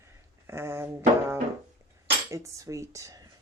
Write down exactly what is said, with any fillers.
and um, it's sweet.